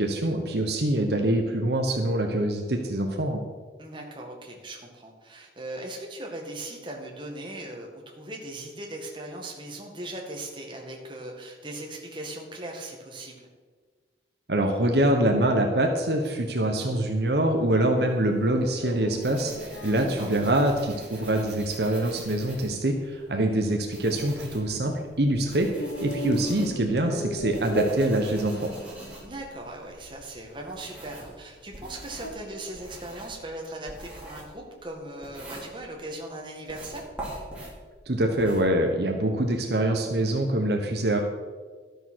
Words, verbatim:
Et puis aussi, heu, d'aller plus loin selon la curiosité de tes enfants, hein. D'accord, OK, je comprends. Heu, est-ce que tu aurais des sites à me donner, heu, où trouver des idées d'expériences maison déjà testées avec, heu, des explications claires si possible? Alors regarde La main à la pâte, Futura Science Junior ou alors même le blog Ciel et Espace. Là, tu D'accord. verras, tu y trouveras des expériences maison testées avec des explications plutôt simples, illustrées. Et puis aussi, ce qui est bien, c'est que c'est adapté à l'âge des enfants. D'accord, ah ouais, ça c'est vraiment super, hein. Tu penses que certaines de ces expériences peuvent être adaptées pour un groupe comme, heu, bah, tu vois, à l'occasion d'un anniversaire? Tout à fait, ouais, il y a beaucoup d'expériences maison comme la fusée